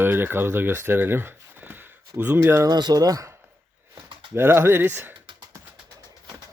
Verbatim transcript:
Böyle karı da gösterelim. Uzun bir aradan sonra beraberiz.